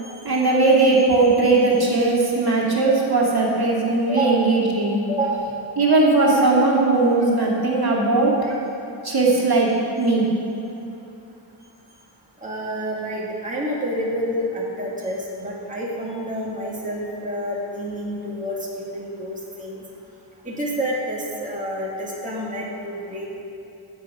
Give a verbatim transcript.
and the way they portray the chess matches was surprisingly engaging. Even for someone who knows nothing about chess like me. Uh, right, I'm a terrible at chess, but I found uh, myself uh, leaning towards during those scenes. It is a tes- uh, testament to great